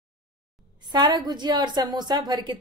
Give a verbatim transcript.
सारा गुजिया और समोसा भर के